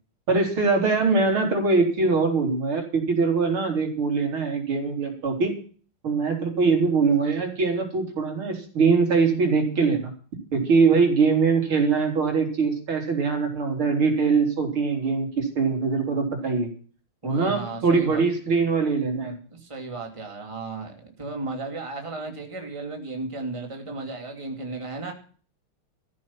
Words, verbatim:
पर इससे ज्यादा यार मैं ना तेरे को एक चीज और बोलूंगा यार, क्योंकि तेरे को है ना देख वो लेना है गेमिंग लैपटॉप ही। तो मैं तेरे को ये भी बोलूंगा यार कि है ना तू थोड़ा ना स्क्रीन साइज भी देख के लेना, क्योंकि भाई गेम वेम खेलना है तो हर एक चीज का ऐसे ध्यान रखना होता है, डिटेल्स होती है गेम की स्क्रीन पे, तेरे को तो पता ही है। वो वही ना हाँ थोड़ी सही बड़ी बात। स्क्रीन वाली लेना है। सही बात यार, हाँ। तो मजा भी ऐसा लगना चाहिए कि रियल में गेम के अंदर है, तभी तो मजा आएगा गेम खेलने का, है ना।